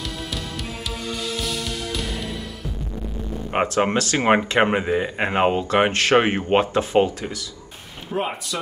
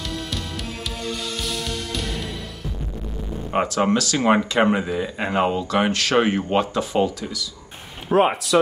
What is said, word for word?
Right, so I'm missing one camera there, and I will go and show you what the fault is. Right, so